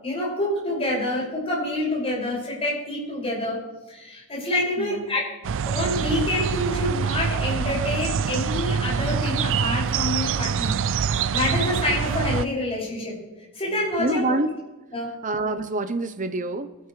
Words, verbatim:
you know, cook together, cook a meal together, sit and eat together. It's like, you know, at, on weekends you should not entertain any other thing apart from your partner. That is a sign of a healthy relationship. Sit and You watch know, a once movie. Uh, uh, I was watching this video.